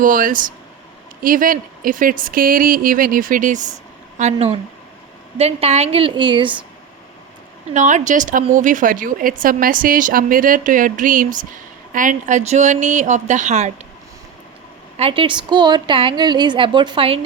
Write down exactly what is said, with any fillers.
walls, even if it's scary, even if it is unknown. Then Tangled is not just a movie for you, it's a message, a mirror to your dreams, and a journey of the heart. At its core, Tangled is about finding